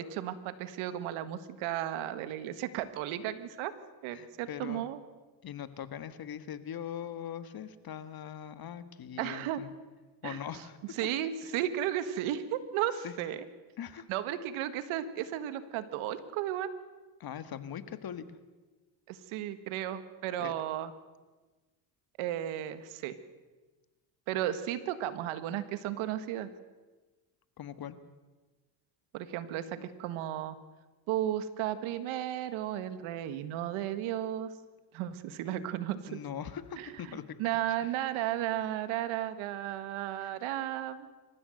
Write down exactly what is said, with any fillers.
hecho más parecido como a la música de la Iglesia Católica, quizás, en cierto Pero, modo. Y no tocan ese que dice Dios está aquí, ¿o no? Sí, sí, creo que sí, no sí. sé. No, pero es que creo que esa, esa es de los católicos igual. Ah, esa es muy católica. Sí, creo, pero eh, sí. Pero sí tocamos algunas que son conocidas. ¿Cómo cuál? Por ejemplo, esa que es como busca primero el reino de Dios. No sé si la conoces. No. no la na, na, na, na, na, na, na, na.